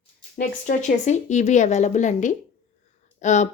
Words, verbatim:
Next వచ్చేసి ఇవి available అండి.